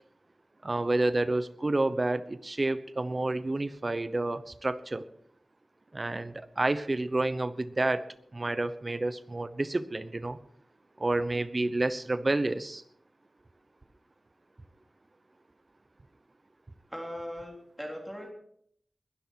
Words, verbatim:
Uh, whether that was good or bad, it shaped a more unified uh, structure. And I feel growing up with that might have made us more disciplined, you know, or maybe less rebellious. Uh, an authority